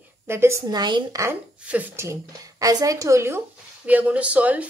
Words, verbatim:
that is nine and fifteen. As I told you, we are going to solve